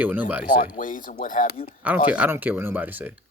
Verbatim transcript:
what nobody say. Ways and what have you. I don't uh, care. I don't care what nobody say.